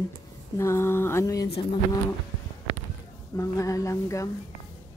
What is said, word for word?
na ano yan sa mga mga langgam.